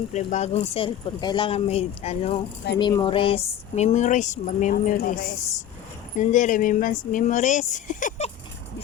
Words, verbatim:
Siyempre, bagong cellphone, kailangan may, ano, memories. Memories ba? Memories. Hindi, remembrance, memories.